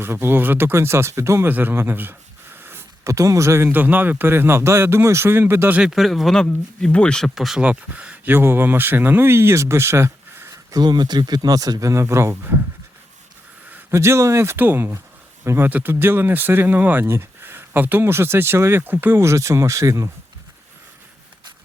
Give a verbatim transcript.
Вже було вже до кінця спідометр в мене вже. Потім вже він догнав і перегнав. Да, я думаю, що він би навіть, пере... вона б і більше пішла б, його машина. Ну і її ж би ще кілометрів п'ятнадцять би набрав би. Ну діло не в тому. Понимаєте, тут діло не в соревнуванні, а в тому, що цей чоловік купив уже цю машину.